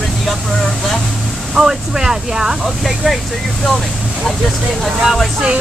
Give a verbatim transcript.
In the upper left? Oh, it's red, yeah. Okay, great. So you're filming. I just, now I see.